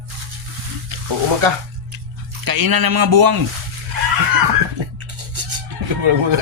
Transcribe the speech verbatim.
Oo ka. Kainan ng mga buwang.